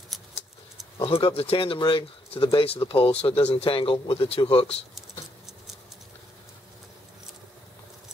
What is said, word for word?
I'll hook up the tandem rig to the base of the pole so it doesn't tangle with the two hooks.